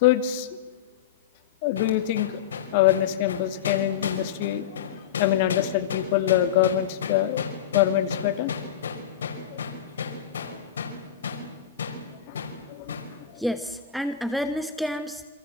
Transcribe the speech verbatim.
So it's uh, do you think awareness campaigns can in- industry, I mean, understand people, uh, governments, uh, governments better? Yes, and awareness camps